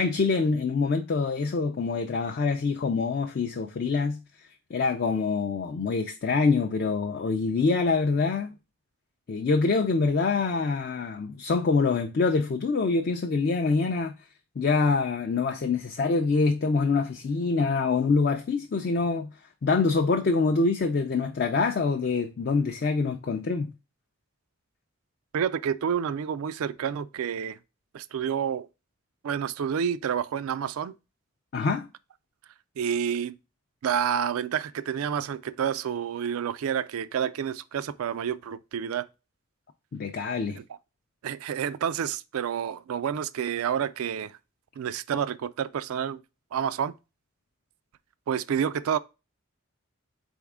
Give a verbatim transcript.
En Chile, en, en un momento, eso como de trabajar así home office o freelance, era como muy extraño, pero hoy día, la verdad, eh, yo creo que en verdad son como los empleos del futuro. Yo pienso que el día de mañana ya no va a ser necesario que estemos en una oficina o en un lugar físico, sino dando soporte, como tú dices, desde nuestra casa o de donde sea que nos encontremos. Fíjate que tuve un amigo muy cercano que estudió, bueno, estudió y trabajó en Amazon Ajá. y la ventaja que tenía Amazon que toda su ideología era que cada quien en su casa para mayor productividad. Impecable. Entonces, pero lo bueno es que ahora que necesitaba recortar personal Amazon, pues pidió que todo